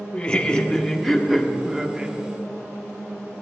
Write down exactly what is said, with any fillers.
(no speech)